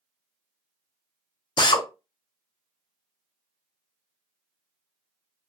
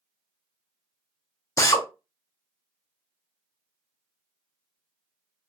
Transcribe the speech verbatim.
(no speech)